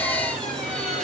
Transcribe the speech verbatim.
(no speech)